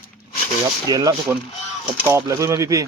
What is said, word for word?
โอเคครับเย็นแล้วทุกคนกรอบๆเลยเพื่อนๆพี่